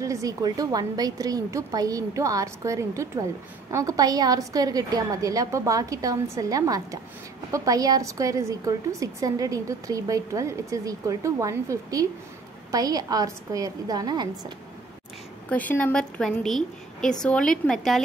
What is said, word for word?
is equal to one by three into pi into r square into twelve. നമുക്ക് pi r square കിട്ടിയാൽ മതിയല്ല. അപ്പോൾ ബാക്കി terms എല്ലാം മാറ്റാം. അപ്പോൾ pi r square is equal to six hundred into three by twelve which is equal to one hundred fifty pi r square. ഇതാണ് answer. Question number twenty. A solid metallic